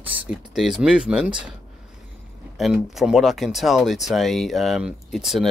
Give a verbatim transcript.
it, there's movement, and from what I can tell, it's a um, it's an